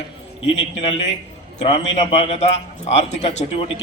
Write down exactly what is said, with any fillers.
ಈ ನಿಟ್ಟಿನಲ್ಲಿ ಗ್ರಾಮೀಣ ಭಾಗದ ಆರ್ಥಿಕ ಚಟುವಟಿಕೆ